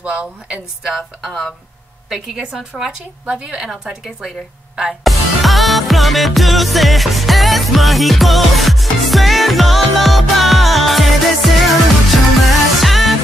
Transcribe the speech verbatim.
well and stuff. Um, thank you guys so much for watching. Love you, and I'll talk to you guys later. Bye.